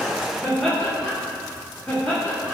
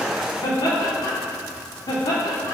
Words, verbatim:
(no speech)